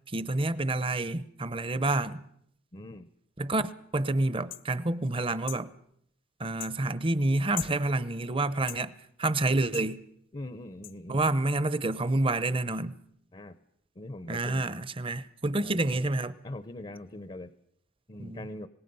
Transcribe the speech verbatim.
ผีตัวเนี้ยเป็นอะไรทำอะไรได้บ้างอืมแล้วก็ควรจะมีแบบการควบคุมพลังว่าแบบเอ่อสถานที่นี้ห้ามใช้พลังนี้หรือว่าพลังเนี้ยห้ามใช้เลยอืมอืมอืมเพราะว่าไม่งั้นมันจะเกิดความวุ่นวายได้แน่นอนอ่าอันนี้ผมอ่าใช่ไหมคุณก็คิดอย่างนี้ใช่ไหมครับอ่าผมคิดเหมือนกันผมคิดเหมือนกันเลยอืมการมีแบบ